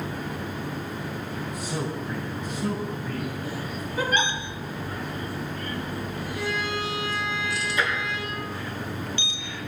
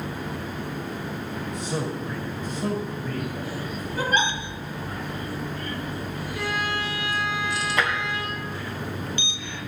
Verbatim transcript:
So big, so big.